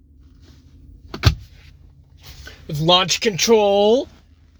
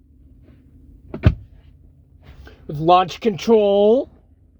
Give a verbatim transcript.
With launch control.